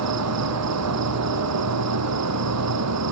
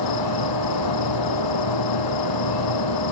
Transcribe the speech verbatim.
(no speech)